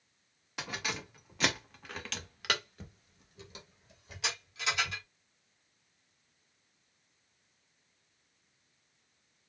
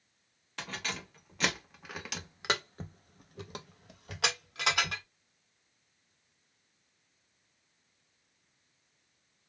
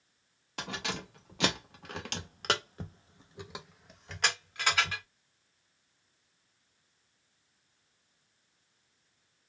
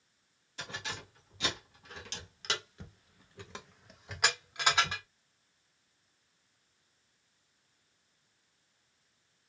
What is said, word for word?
(no speech)